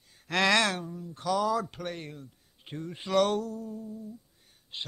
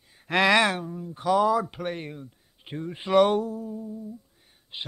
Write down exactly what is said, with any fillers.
and card playing too slow.